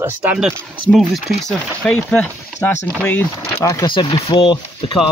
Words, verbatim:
A standard, let's move this piece of paper. It's nice and clean. Like I said before, the car